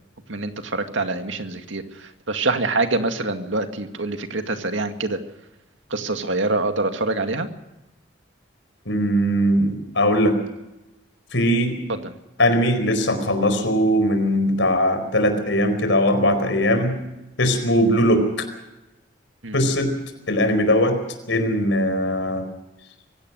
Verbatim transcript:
بحكم ان انت اتفرجت على انيميشنز كتير، رشح لي حاجه مثلا دلوقتي بتقول لي فكرتها سريعا كده، قصه صغيره اقدر اتفرج عليها. أمم، اقول لك. في اتفضل. انمي لسه مخلصه من بتاع ثلاث ايام كده او اربع ايام، اسمه بلو لوك. مم. قصة الانمي دوت ان